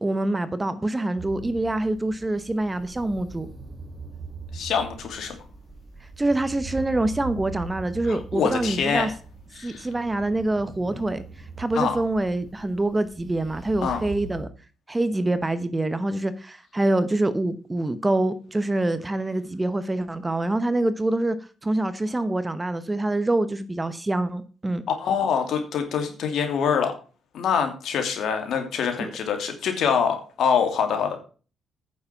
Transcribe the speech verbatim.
我们买不到，不是韩猪，伊比利亚黑猪是西班牙的橡木猪。橡木猪是什么？就是它是吃那种橡果长大的，就是我不知道你知道西西班牙的那个火腿，它不是分为很多个级别嘛？它有黑的、啊、黑级别、白级别，然后就是还有就是五五沟，就是它的那个级别会非常高。然后它那个猪都是从小吃橡果长大的，所以它的肉就是比较香。嗯，哦，都都都都腌入味儿了，那确实哎，那确实很值得吃，就叫哦，好的好的。